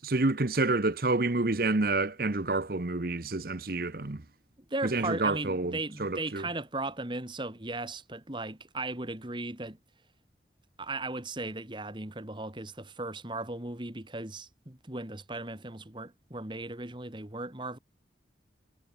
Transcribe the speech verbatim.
So you would consider the Tobey movies and the Andrew Garfield movies as M C U then? They're part, Andrew Garfield I mean, they, showed up they too. kind of brought them in, so yes, but like I would agree that I, I would say that yeah, The Incredible Hulk is the first Marvel movie because when the Spider-Man films weren't were made originally, they weren't Marvel.